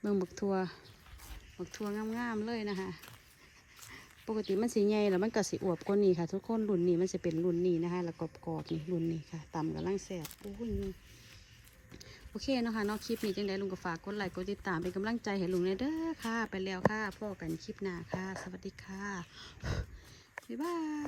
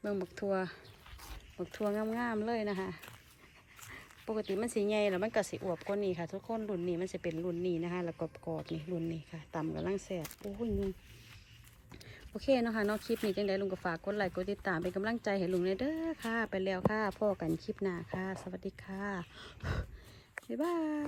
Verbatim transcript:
เบิ่งบักทั่วบักทั่วงามๆเลยนะคะปกติมันสีใหญ่แล้วมันก็สีอวบกว่านี้ค่ะทุกคนรุ่นนี้มันจะเป็นรุ่นนี้นะคะแล้วกรอบๆนี่รุ่นนี้ค่ะตำกับล่างแสบโอ้ยนุ่มโอเคเนาะค่ะนอกคลิปนี้จังไดลุงก็ฝากกดไลค์กดติดตามเป็นกำลังใจให้ลุงเลยเด้อค่ะไปแล้วค่ะพ่อกันคลิปหน้าค่ะสวัสดีค่ะบ๊ายบาย